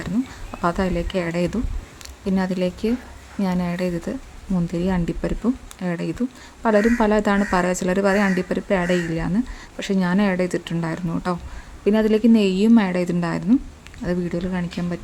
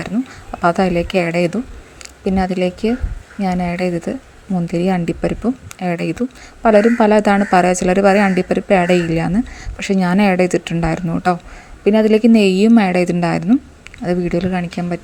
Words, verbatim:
ഉണ്ടായിരുന്നു. അപ്പോൾ അത് അതിലേക്ക് ആഡ് ചെയ്തു. പിന്നെ അതിലേക്ക് ഞാൻ ആഡ് ചെയ്തത് മുന്തിരി അണ്ടിപ്പരിപ്പും ആഡ് ചെയ്തു. പലരും പല ഇതാണ് പറയുക, ചിലർ പറയും അണ്ടിപ്പരിപ്പ് ആഡ് ചെയ്യില്ല എന്ന്, പക്ഷേ ഞാൻ ആഡ് ചെയ്തിട്ടുണ്ടായിരുന്നു കേട്ടോ. പിന്നെ അതിലേക്ക് നെയ്യും ആഡ് ചെയ്തിട്ടുണ്ടായിരുന്നു, അത് വീഡിയോയിൽ കാണിക്കാൻ പറ്റി